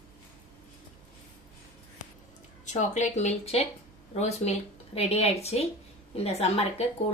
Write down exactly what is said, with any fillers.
Chocolate milk shake rose milk ready ஆயிடுச்சு. இந்த சம்மருக்கு கூல்